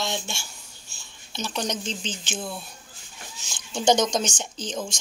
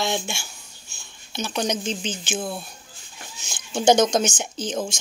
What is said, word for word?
Anak ko nagbibideo. Punta daw kami sa E O